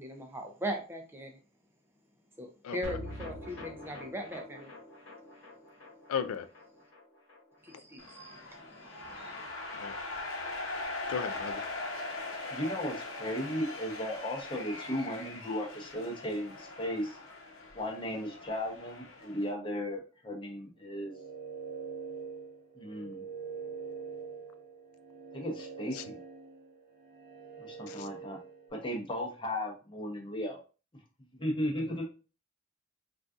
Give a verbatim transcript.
Then I'm gonna hop right back in. So bear with me for a few minutes and I'll be right back, family. Okay. Peace, peace. Go ahead, brother. You know what's crazy is that also the two women who are facilitating the space, one name is Jasmine and the other, her name is, hmm, I think it's Stacy or something like that. But they both have Moon and Leo.